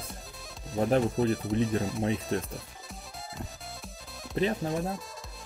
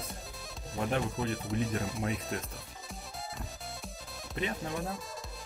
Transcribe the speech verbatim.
Вода выходит в лидером моих тестов. Приятная вода.